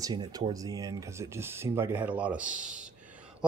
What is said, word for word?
seeing it towards the end because it just seemed like it had a lot of